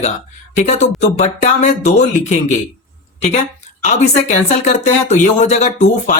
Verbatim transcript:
ठीक है। तो, तो बट्टा में दो लिखेंगे, ठीक है। अब इसे कैंसिल करते हैं तो ये हो जाएगा टू फाइव